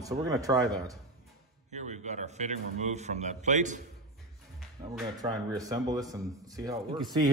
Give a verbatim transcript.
So we're gonna try that. Here we've got our fitting removed from that plate. Now we're gonna try and reassemble this and see how it works. You can see